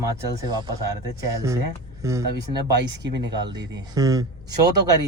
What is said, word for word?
हिमाचल से वापस आ रहे थे चैल से, तब इसने बाईस की भी निकाल दी थी। शो तो करी